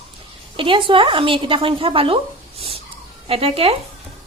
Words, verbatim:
এতিয়া চোৱা আমি একটা সংখ্যা পালো এটাকে